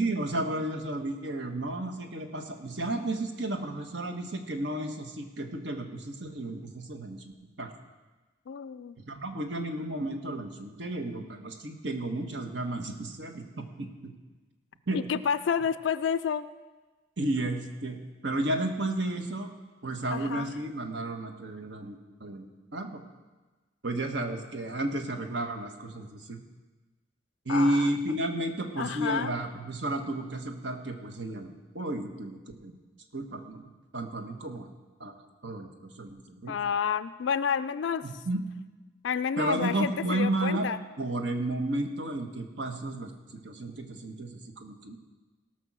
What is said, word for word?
Sí, o sea, pero yo se lo dije, no, no sé qué le pasa. Dice, ah, pues es que la profesora dice que no es así, que tú te lo pusiste y lo empezaste a insultar. Mm. Yo no, pues yo en ningún momento la insulté, le digo, pero sí tengo muchas ganas de hacerlo. ¿Y qué pasó después de eso? Y este, pero ya después de eso, pues aún Ajá. así mandaron a traer a mi padre. Ah, pues pues ya sabes que antes se arreglaban las cosas así. Y Ah, finalmente, pues sí, ajá. la profesora tuvo que aceptar que pues ella no fue y tuvo que pedir disculpas, ¿no? Tanto a mí como a, a todas las personas de clase. Ah, bueno, al menos, Ujú. al menos Pero la digo, gente se fue dio mala cuenta. por el momento en que pasas la situación que te sientes así como que